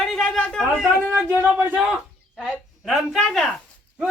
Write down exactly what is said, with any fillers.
ગાડી ગાડી આવતો આવતો ને જેનો પડ્યો સાહેબ રમતા હતા